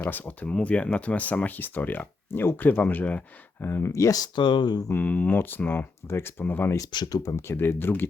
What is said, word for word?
teraz o tym mówię. Natomiast sama historia. Nie ukrywam, że jest to mocno wyeksponowane i z przytupem, kiedy drugi